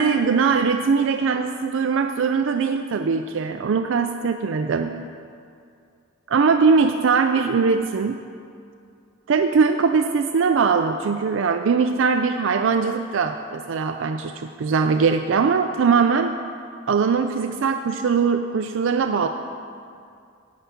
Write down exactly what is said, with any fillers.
gıda üretimiyle kendisini doyurmak zorunda değil tabii ki. Onu kastetmedim. Ama bir miktar bir üretim. Tabii köyün kapasitesine bağlı. Çünkü yani bir miktar bir hayvancılık da mesela bence çok güzel ve gerekli ama tamamen alanın fiziksel koşullarına bağlı.